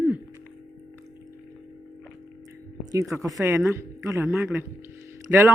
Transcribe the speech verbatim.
กินกับกาแฟนะอร่อยมากเลยเดี๋ยวลอง